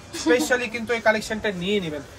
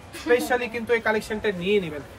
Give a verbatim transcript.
Specially কিন্তু এই কালেকশনটা নিয়ে নেবেন।